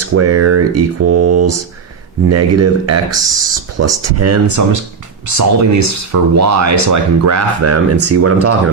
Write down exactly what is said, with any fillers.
squared equals negative x plus ten. So I'm just solving these for y so I can graph them and see what I'm talking about.